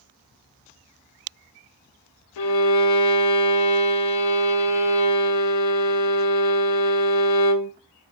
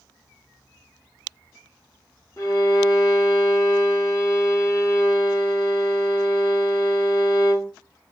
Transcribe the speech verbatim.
(no speech)